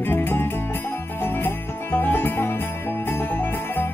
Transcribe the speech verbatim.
(no speech)